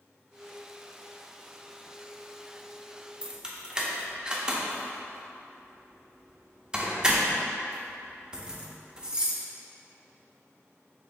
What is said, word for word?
(no speech)